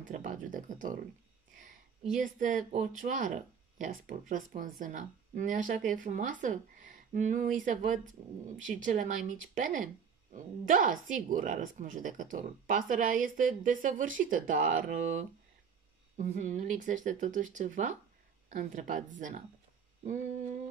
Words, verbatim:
întreba judecătorul. Este o cioară, i-a răspuns zâna. Nu-i așa că e frumoasă? Nu îi se văd și cele mai mici pene? Da, sigur, a răspuns judecătorul. Pasărea este desăvârșită, dar... Nu lipsește totuși ceva? A întrebat zâna.